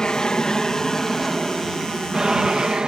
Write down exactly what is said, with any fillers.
(no speech)